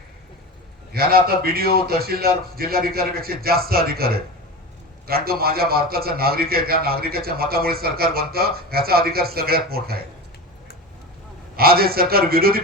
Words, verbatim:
ह्याला आता बीडीओ तहसीलदार जिल्हाधिकाऱ्यापेक्षा जास्त अधिकार आहेत, कारण तो माझ्या भारताचा नागरिक आहे. त्या नागरिकाच्या मतामुळे सरकार बनतं, ह्याचा अधिकार सगळ्यात मोठा आहे. आज हे सरकार विरोधी